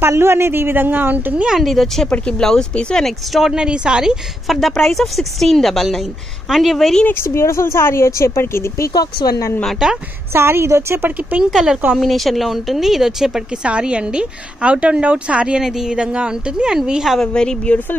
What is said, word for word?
పళ్ళు అనేది ఈ విధంగా ఉంటుంది అండ్ ఇది వచ్చేప్పటికి blouse piece and extraordinary sorry for the price of sixteen double nine and ఈ వెరీ నెక్స్ట్ బ్యూటిఫుల్ సారీ వచ్చేప్పటికి ఇది పీకాక్స్ వన్ అనమాట సారీ ఇది వచ్చేప్పటికి పింక్ కలర్ కాంబినేషన్ లో ఉంటుంది ఇది వచ్చేప్పటికి సారీ అండి అవుట్ అండ్ అవుట్ సారీ అనేది ఈ విధంగా ఉంటుంది and we have a very beautiful